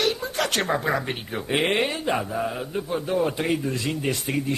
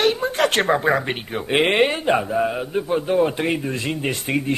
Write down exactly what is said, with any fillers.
ai mâncat ceva până am venit eu. E, da, da, după două, trei duzini de stridii